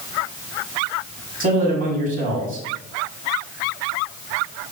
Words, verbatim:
Settle it among yourselves.